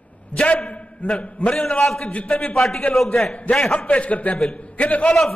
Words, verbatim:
जय मरियम नवाज के जितने भी पार्टी के लोग जाए जाए हम पेश करते हैं बिल कि